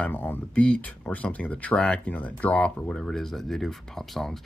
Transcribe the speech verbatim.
time on the beat or something of the track, you know, that drop or whatever it is that they do for pop songs.